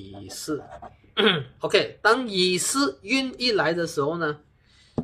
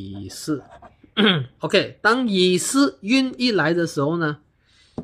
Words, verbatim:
乙巳。OK， 当乙巳运一来的时候呢，